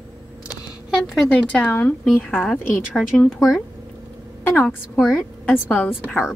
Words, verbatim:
And further down we have a charging port, an aux port, as well as a power